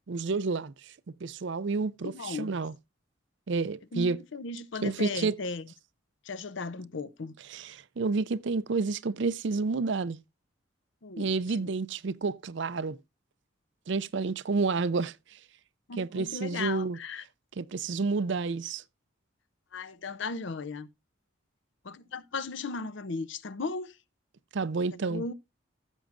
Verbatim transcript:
os dois lados, o pessoal e o Que bom. profissional. É, Fico e muito eu, feliz de eu poder vi ter, que ter te ajudado um pouco. eu vi que tem coisas que eu preciso mudar, né? É Isso. evidente, ficou claro, transparente como água, que é Que legal. preciso, que é preciso mudar isso. Ah, então tá joia. Qualquer coisa pode me chamar novamente, tá bom? Tá bom, então. Valeu.